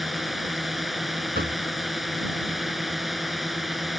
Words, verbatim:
(no speech)